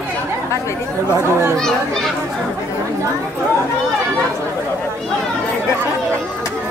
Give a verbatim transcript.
भाजी